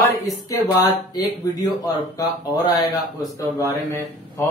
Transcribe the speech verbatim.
और इसके बाद एक वीडियो और का और आएगा, उसके बारे में